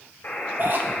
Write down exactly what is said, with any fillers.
Oh.